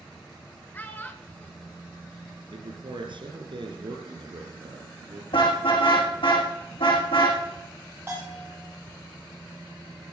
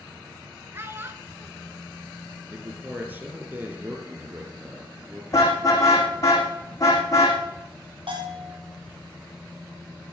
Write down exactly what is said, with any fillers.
Like before, it still had a bit of working with uh, working.